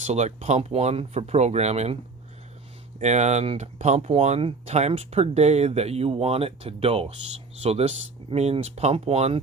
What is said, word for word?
select pump one for programming, and pump one times per day that you want it to dose. So this means pump one